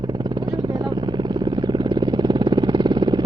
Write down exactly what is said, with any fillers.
(no speech)